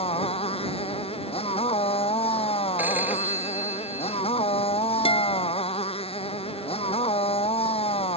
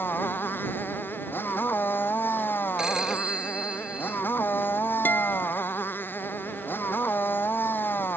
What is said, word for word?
(no speech)